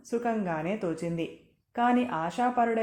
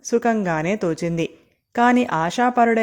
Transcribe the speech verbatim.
సుఖంగానే తోచింది. కాని ఆశాపరుడై